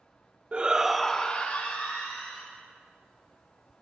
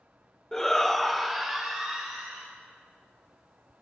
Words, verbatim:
(no speech)